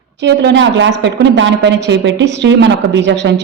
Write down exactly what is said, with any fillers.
చేతిలోనే ఆ గ్లాస్ పెట్టుకుని దానిపైన చేయి పెట్టి శ్రీం అని ఒక బీజాక్షరం